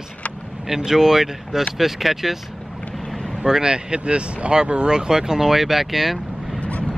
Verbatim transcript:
enjoyed those fish catches. We're gonna hit this harbor real quick on the way back in.